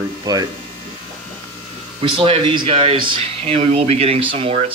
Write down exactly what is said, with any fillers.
but we still have these guys, and we will be getting some more at